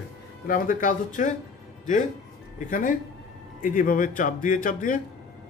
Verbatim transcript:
তাহলে আমাদের কাজ হচ্ছে যে এখানে এই যেভাবে চাপ দিয়ে চাপ দিয়ে